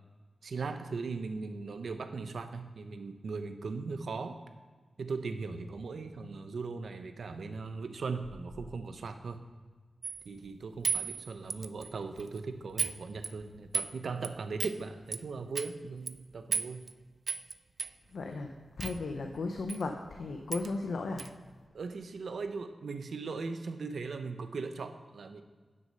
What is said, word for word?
xi lát các thứ thì mình mình nó đều bắt mình soạt này, thì mình người mình cứng hơi khó. Thế tôi tìm hiểu thì có mỗi thằng ờ, judo này với cả bên ờ, Vịnh Xuân là nó không không có soạt thôi. thì thì tôi không phải Vịnh Xuân lắm, người võ tàu tôi tôi thích có vẻ võ Nhật hơn, tập như càng tập càng thấy thích bạn, nói chung là vui lắm, tập là vui. Vậy là thay vì là cúi xuống vật thì cúi xuống xin lỗi à? Ờ thì xin lỗi, nhưng mà mình xin lỗi trong tư thế là mình có quyền lựa chọn, là mình